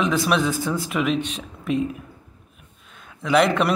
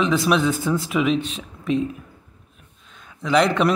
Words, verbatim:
this much distance to reach P. The light coming